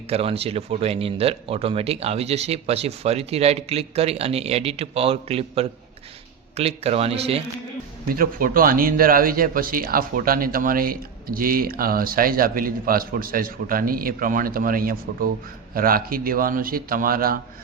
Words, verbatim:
કરવાની છે એટલે ફોટો એની અંદર ઓટોમેટિક આવી જશે। પછી ફરીથી રાઈટ ક્લિક કરી અને એડિટ પાવર ક્લિપ પર ક્લિક કરવાની છે। મિત્રો ફોટો આની અંદર આવી જાય પછી આ ફોટાને તમારે જે સાઇઝ આપેલી હતી પાસપોર્ટ સાઇઝ ફોટાની એ પ્રમાણે તમારે અહીંયા ફોટો રાખી દેવાનો છે। તમારા